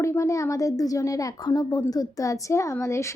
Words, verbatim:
পরিমাণে আমাদের দুজনের এখনও বন্ধুত্ব আছে। আমাদের